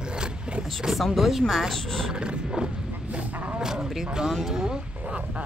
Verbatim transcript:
Acho que são dois machos brigando.